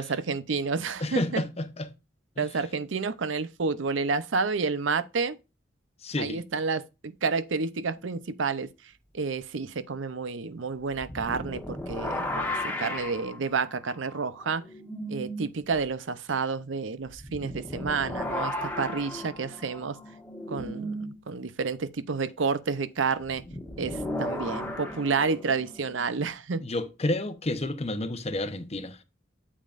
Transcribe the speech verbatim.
Los argentinos. Los argentinos con el fútbol, el asado y el mate. Sí. Ahí están las características principales. Eh, sí, se come muy, muy buena carne porque es carne de, de vaca, carne roja, eh, típica de los asados de los fines de semana, ¿no? Esta parrilla que hacemos con, con diferentes tipos de cortes de carne es también popular y tradicional. Yo creo que eso es lo que más me gustaría de Argentina.